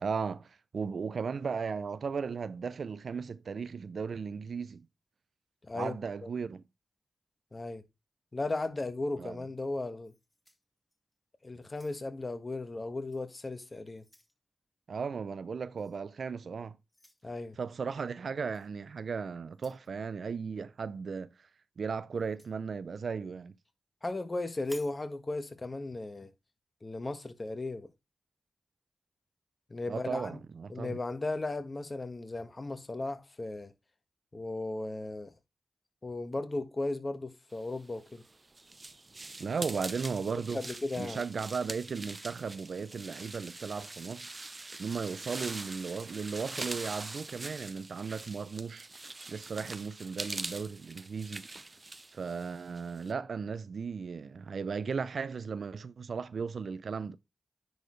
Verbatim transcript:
اه وب- وكمان بقى يعني يعتبر الهداف الخامس التاريخي في الدوري الانجليزي، ايوه عدى اجويرو. ايوه. لا ده عدى اجويرو ف- كمان، ده هو الخامس قبل اجويرو. اجويرو دلوقتي السادس تقريبا. اه ما انا بقول لك هو بقى الخامس اه. ايوه. فبصراحة دي حاجة يعني حاجة تحفة، يعني اي حد بيلعب كرة يتمنى يبقى زيه يعني. حاجة كويسة ليه، وحاجة كويسة كمان آه، لمصر تقريبا. ان اه يبقى طبعا، لعن... اه ان طبعا. يبقى عندها لاعب مثلا زي محمد صلاح في و... وبرضه كويس برضه في اوروبا وكده. لا وبعدين هو برضو قبل كده يعني. يشجع بقى بقية المنتخب وبقية اللعيبة اللي بتلعب في مصر ان هم يوصلوا للي و- للي وصلوا ويعدوه كمان. ان انت عندك مرموش لسه رايح الموسم ده للدوري الانجليزي. فلا الناس دي هيبقى يجي لها حافز لما يشوفوا صلاح بيوصل للكلام ده.